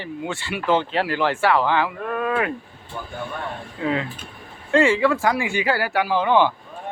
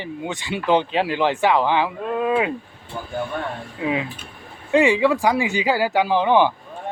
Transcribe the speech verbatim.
หมูสันโตแกนนี่ร้อยเศร้าฮะเอ้ยบอกแต่ว่าเออเฮ้ยก็มันสันจังซี่ใครนะอาจารย์เมาเนาะ